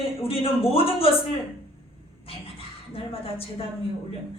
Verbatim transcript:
우리는 모든 것을 날마다 날마다 제단 위에 올려